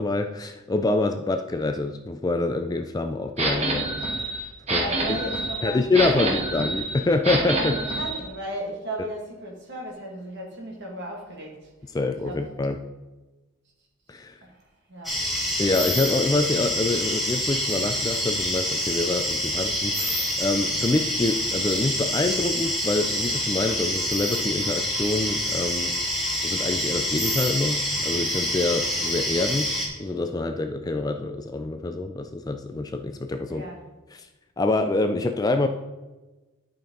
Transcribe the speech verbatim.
mal Obamas Butt gerettet, bevor er dann irgendwie in Flammen aufgegangen war. Kann nicht jeder von sich sagen. Weil ich glaube, der Secret Service hätte sich halt ziemlich darüber aufgeregt. Safe, auf jeden Fall. Ja. Ja, ich habe auch, ich weiß nicht, also jetzt, wo ich mal nachgedacht habe, du meinst, okay, wir waren die Hansen. Ähm, für mich, also nicht beeindruckend, weil, wie du schon meinst, also Celebrity-Interaktionen ähm, sind eigentlich eher das Gegenteil immer. Also ich finde es sehr, sehr erdend, sodass man halt denkt, okay, das ist auch nur eine Person, das heißt, man hat nichts mit der Person. Ja. Aber ähm, ich habe dreimal